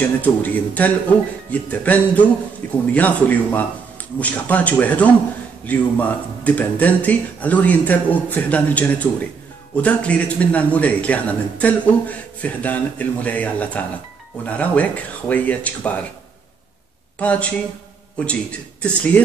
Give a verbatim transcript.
ġenituri jintelqu, jiddependu, jkunu jafu li huma mhux kapaċi weħedhom, li huma dipendenti, allura jintelqu fiħdan il-ġenituri. U dak li jrid minna l-mulej li aħna nintelqu fiħdan il-mulej Alla tagħna. U naraw hekk ħwejjeġ kbar. Paċi u ġid. Tislijiet